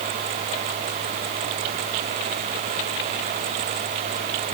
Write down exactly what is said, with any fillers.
(no speech)